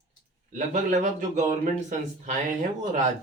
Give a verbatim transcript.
लगभग लगभग जो गवर्नमेंट संस्थाएं हैं वो राज्य